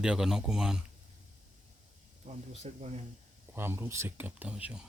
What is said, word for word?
เดียวกับน้องกุมารความรู้สึกว่าไงความรู้สึกกับท่านผู้ชม